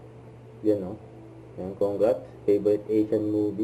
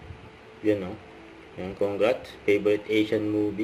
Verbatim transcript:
Yun, no? Yung congrats. Favorite Asian movie.